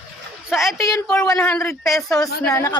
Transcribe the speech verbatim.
So, ito yun for one hundred pesos na naka